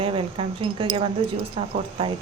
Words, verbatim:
Welcome ಡ್ರಿಂಕ್ಗೆ ಬಂದು ಜ್ಯೂಸ್ನ ಕೊಡ್ತಾ ಇದ್ದಾರೆ.